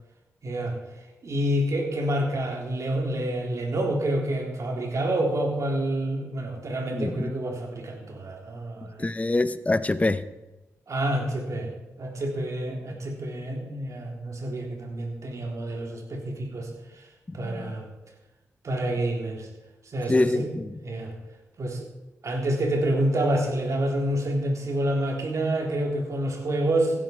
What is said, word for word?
Ya. ¿Y qué, qué marca? Leo- Le- Lenovo creo que fabricaba o cuál, cuál- bueno, realmente creo que igual fabrican todas, ¿no? Este es H P. Ah, H P. H P, H P, ya, no sabía que también tenía modelos específicos para, para gamers. O sea, Sí, estos, sí. ya. Pues antes que te preguntaba si le dabas un uso intensivo a la máquina, creo que con los juegos